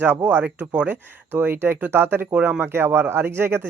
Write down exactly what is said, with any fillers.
যাব আর একটু পরে। তো এইটা একটু তাড়াতাড়ি করে আমাকে আবার আরেক জায়গাতে